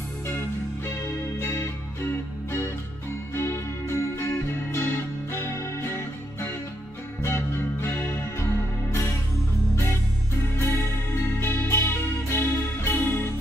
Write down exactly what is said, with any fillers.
(no speech)